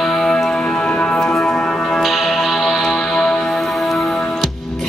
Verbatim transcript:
(no speech)